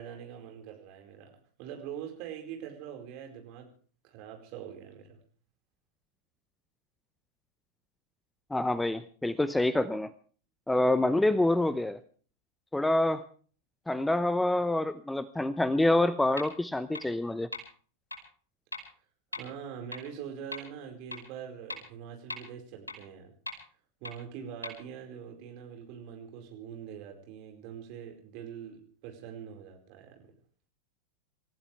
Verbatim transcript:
जाने का मन कर रहा है मेरा, मतलब रोज का एक ही टर्रा हो गया है, दिमाग खराब सा हो गया है मेरा। हाँ हाँ भाई, बिल्कुल सही कहा तुमने। अ, मन भी बोर हो गया है थोड़ा। ठंडा हवा और मतलब ठंड ठंडी हवा और पहाड़ों की शांति चाहिए मुझे। हाँ मैं भी सोच रहा था ना कि इस बार हिमाचल प्रदेश चलते हैं यार। वहाँ की वादियाँ जो होती है ना, बिल्कुल मन को सुकून दे जाती हैं, एकदम से दिल प्रसन्न हो जाता है यार मेरा।